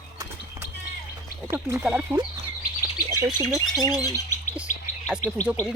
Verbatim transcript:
এটা pink colour ফুল, এত সুন্দর ফুল। আজকে পুজো করি